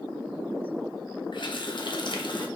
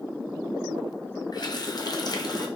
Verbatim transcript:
(no speech)